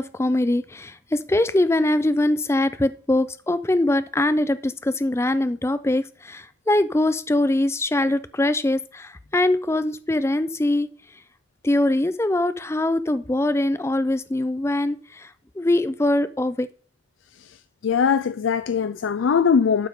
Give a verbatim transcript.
of comedy, especially when everyone sat with books open but ended up discussing random topics like ghost stories, childhood crushes, and conspiracy theories about how the warden always knew when we were awake. Yes, exactly. And somehow the moment